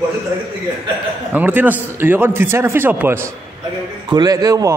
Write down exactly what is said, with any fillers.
Ngerti Nes, ya kan di servis ya, Bos. Golek ke wong.